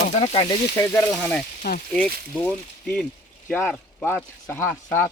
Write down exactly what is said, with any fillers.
कांद्याची साईज जरा लहान आहे. एक दोन तीन चार पाच सहा सात